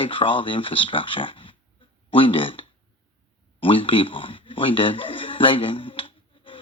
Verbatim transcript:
for all the infrastructure. We did. We the people. We did. They didn't.